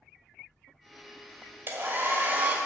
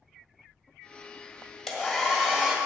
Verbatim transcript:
(no speech)